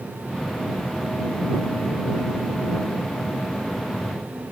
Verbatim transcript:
(no speech)